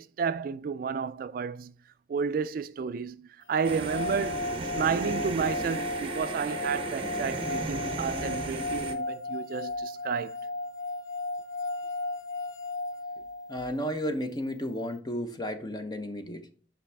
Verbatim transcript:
stepped into one of the world's oldest stories. I remember smiling to myself because I had the exact meeting a celebrity moment you just described. Uh, now you are making me to want to fly to London immediately.